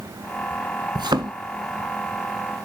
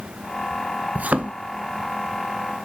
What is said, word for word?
(no speech)